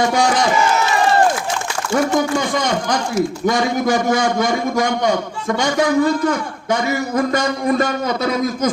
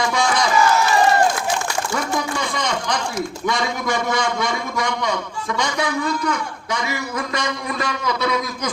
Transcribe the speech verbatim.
Barat untuk masa aksi dua ribu dua puluh dua dua ribu dua puluh empat sebagai wujud dari Undang-Undang Otonomi Khusus